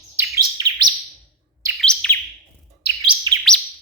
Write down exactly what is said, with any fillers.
(no speech)